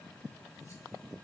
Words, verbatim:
(no speech)